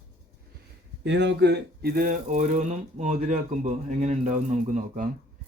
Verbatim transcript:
ഇനി നമുക്ക് ഇത് ഓരോന്നും മോതിരാക്കുമ്പോൾ എങ്ങനെ ഉണ്ടാവും നമുക്ക് നോക്കാം.